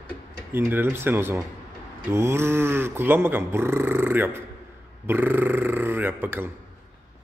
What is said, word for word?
İndirelim seni o zaman. Dur, kullan bakalım. Brrr yap. Brrr yap bakalım.